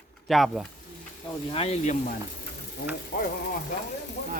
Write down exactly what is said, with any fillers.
จับเหรอเราที่หายังเดียมมันโอ้ย